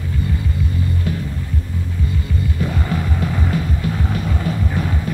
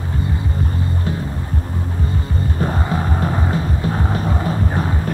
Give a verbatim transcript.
(no speech)